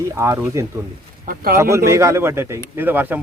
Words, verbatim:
ఆ రోజు ఎంత ఉంది, సపోజ్ మేఘాలు పడ్డాయి లేదా వర్షం